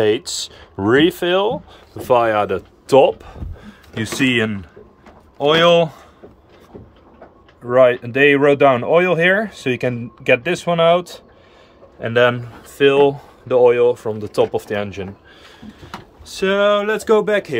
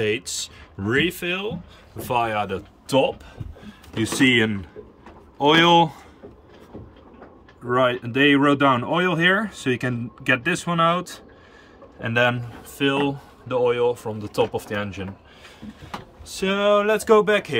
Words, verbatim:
Refill via the top. You see an oil, right, and they wrote down oil here, so you can get this one out and then fill the oil from the top of the engine. So let's go back here.